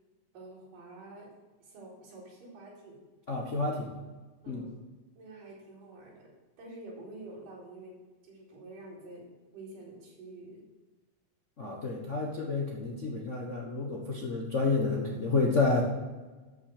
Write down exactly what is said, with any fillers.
呃，滑小小皮划艇，啊，皮划艇，嗯，嗯，那个还挺好玩儿的，但是也不会有浪，因为就是不会让你在危险的区域。啊，对，他这边肯定基本上，那如果不是专业的人，肯定会在